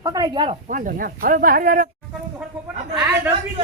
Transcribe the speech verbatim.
પકડાઈ ગયો. વાંધો નહીં. હવે બહાર